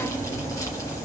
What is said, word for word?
(no speech)